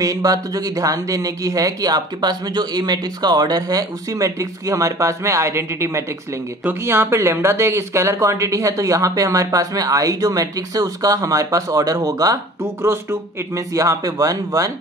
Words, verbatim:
Main बात तो जो कि ध्यान देने की है कि आपके पास में जो ए मैट्रिक्स का ऑर्डर है उसी मैट्रिक्स की हमारे पास में आइडेंटिटी मैट्रिक्स लेंगे, क्योंकि तो यहाँ पे लेमडा तो एक स्केलर क्वांटिटी है, तो यहाँ पे हमारे पास में आई जो मैट्रिक्स है उसका हमारे पास ऑर्डर होगा to cross two. It means यहाँ पे वन वन